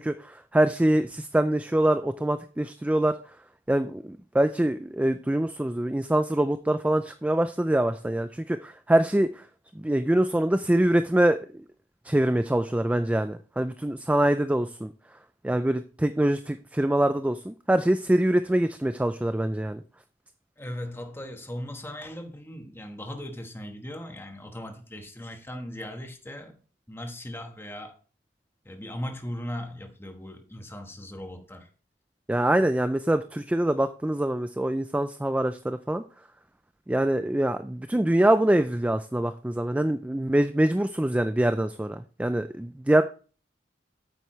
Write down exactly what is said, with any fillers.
Çünkü her şeyi sistemleşiyorlar, otomatikleştiriyorlar. Yani belki e, duymuşsunuzdur. İnsansız robotlar falan çıkmaya başladı yavaştan yani. Çünkü her şey e, günün sonunda seri üretime çevirmeye çalışıyorlar bence yani. Hani bütün sanayide de olsun. Yani böyle teknoloji fi- firmalarda da olsun. Her şeyi seri üretime geçirmeye çalışıyorlar bence yani. Evet, hatta savunma sanayinde bunun yani daha da ötesine gidiyor. Yani otomatikleştirmekten ziyade işte bunlar silah veya e, bir amaç uğruna yapılıyor bu insansız robotlar. Yani aynen yani mesela Türkiye'de de baktığınız zaman mesela o insansız hava araçları falan yani ya bütün dünya buna evriliyor aslında baktığınız zaman. Yani me- mecbursunuz yani bir yerden sonra. Yani diğer